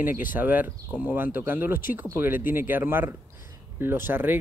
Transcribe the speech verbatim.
Tiene que saber cómo van tocando los chicos porque le tiene que armar los arreglos.